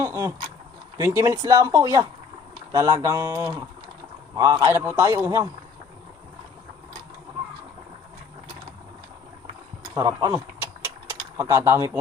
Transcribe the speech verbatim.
twenty minutes lang po, yeah. Talagang makakain na po tayo, oh, yan. Sarap ano. Pagkadami po